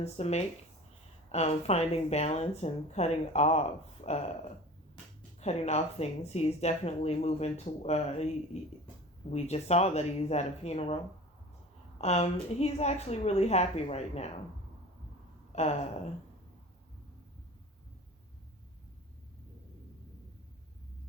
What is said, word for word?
to make, um, finding balance and cutting off, uh, cutting off things. He's definitely moving to, uh, he, he, we just saw that he's at a funeral. Um, he's actually really happy right now. Uh,